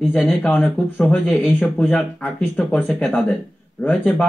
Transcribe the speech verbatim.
ডিজাইনের কারণে খুব সহজে এইসব পোশাক আকৃষ্ট করছে ক্রেতাদের। রয়েছে